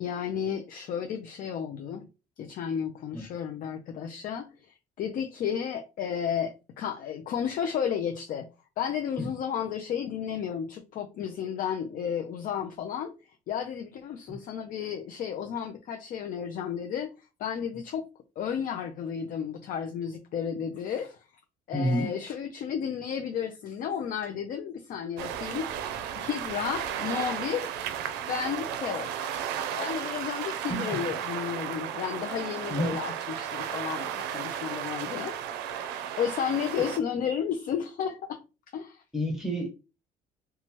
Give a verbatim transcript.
Yani şöyle bir şey oldu. Geçen gün Hı. konuşuyorum bir arkadaşla. Dedi ki e, ka- e, konuşma şöyle geçti. Ben dedim uzun zamandır şeyi dinlemiyorum. Türk pop müziğinden e, uzağım falan. Ya dedi biliyor musun sana bir şey o zaman birkaç şey önereceğim dedi. Ben dedi çok ön yargılıydım bu tarz müziklere dedi. Hı hı. E, şu üçünü dinleyebilirsin. Ne onlar dedim. Bir saniye bakayım. Hydra, Moby, Ben Felt. Ben de biraz önce Hidra'yı dinliyordum. Yani daha yeni Hı hı. böyle açmıştım falan konuşmadan önce. E sen ne diyorsun önerir misin? İyi ki